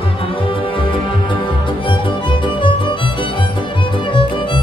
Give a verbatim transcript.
(no speech)